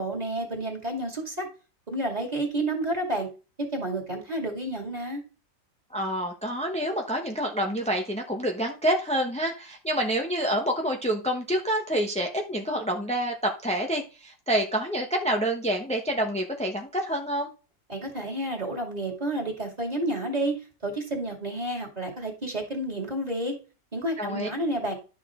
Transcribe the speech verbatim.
Bộ nè, vinh danh cá nhân xuất sắc cũng như là lấy cái ý kiến đóng góp đó bạn, giúp cho mọi người cảm thấy được ghi nhận nè. Ờ, có, nếu mà có những cái hoạt động như vậy thì nó cũng được gắn kết hơn ha. Nhưng mà nếu như ở một cái môi trường công chức á, thì sẽ ít những cái hoạt động đa tập thể đi, thì có những cái cách nào đơn giản để cho đồng nghiệp có thể gắn kết hơn không? Bạn có thể ha là rủ đồng nghiệp á, là đi cà phê nhóm nhỏ đi, tổ chức sinh nhật này ha, hoặc là có thể chia sẻ kinh nghiệm công việc. Những cái hoạt Đồng động ý. nhỏ này nè bạn